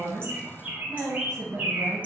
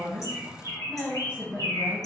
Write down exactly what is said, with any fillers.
water? No, said Button Bright.